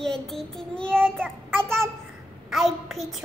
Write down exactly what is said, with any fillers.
You didn't hear the other I picture.